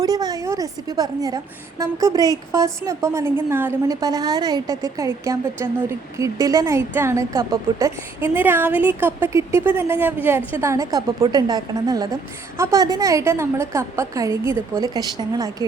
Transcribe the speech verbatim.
കൂടി വായോ റെസിപ്പി പറഞ്ഞുതരാം. നമുക്ക് ബ്രേക്ക്ഫാസ്റ്റിനൊപ്പം അല്ലെങ്കിൽ നാല് മണി പലഹാരമായിട്ടൊക്കെ കഴിക്കാൻ പറ്റുന്ന ഒരു കിടിലൻ ഐറ്റമാണ് കപ്പപ്പുട്ട്. ഇന്ന് രാവിലെ ഈ കപ്പ കിട്ടിയപ്പോൾ തന്നെ ഞാൻ വിചാരിച്ചതാണ് കപ്പപ്പുട്ട് ഉണ്ടാക്കണം എന്നുള്ളത്. അപ്പോൾ അതിനായിട്ട് നമ്മൾ കപ്പ കഴുകി ഇതുപോലെ കഷ്ണങ്ങളാക്കി